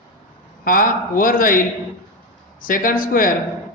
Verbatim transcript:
हा वर जाईल. Second square